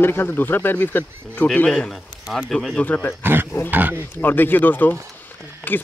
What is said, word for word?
मेरे ख्याल से दूसरा पैर भी इसका चोटी है, दूसरा पैर। और देखिए दोस्तों किस